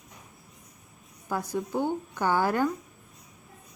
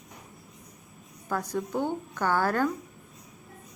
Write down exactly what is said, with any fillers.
పసుపు, కారం,